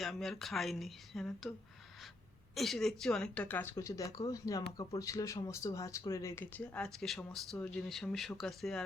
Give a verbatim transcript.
আমি আর খাইনি, জানো তো। এসে দেখছি অনেকটা কাজ করছে। দেখো জামা কাপড় ছিল সমস্ত ভাঁজ করে রেখেছে। আজকে সমস্ত জিনিস আমি শোকাসে আর